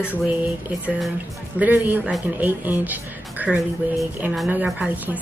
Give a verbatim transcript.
This wig, it's a literally like an eight inch curly wig, and I know y'all probably can't